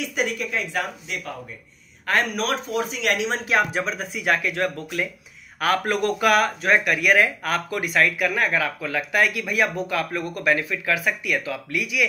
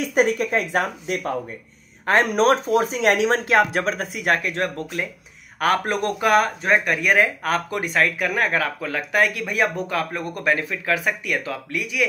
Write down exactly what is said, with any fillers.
इस तरीके का एग्जाम दे पाओगे। I am not forcing anyone कि आप जबरदस्ती जाके जो है बुक लें। आप लोगों का जो है करियर है, आपको डिसाइड करना है। अगर आपको लगता है कि भैया बुक आप लोगों को बेनिफिट कर सकती है तो आप लीजिए।